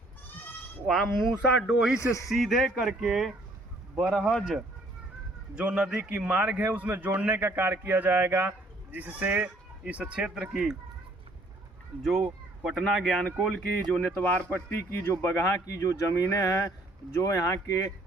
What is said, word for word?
वहाँ मूसा डोही से सीधे करके बरहज जो नदी की मार्ग है उसमें जोड़ने का कार्य किया जाएगा, जिससे इस क्षेत्र की जो पटना ज्ञानकोल की, जो नेतवार पट्टी की, जो बगहा की जो ज़मीनें हैं, जो यहाँ के